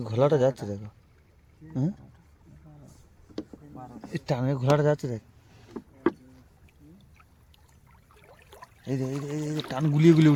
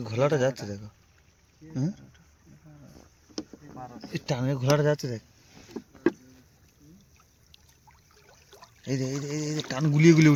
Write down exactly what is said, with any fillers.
ঘোলাটা যাচ্ছে দেখো, হ্যাঁ টানের ঘোলাটা যাচ্ছে দেখ, এই যে এই যে টান গুলিয়ে গুলিয়ে